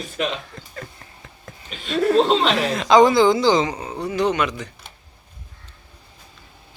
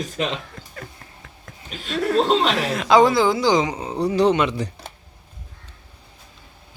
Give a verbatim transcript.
ಒಂದು ಒಂದು ಒಂದು ಮರ್ದು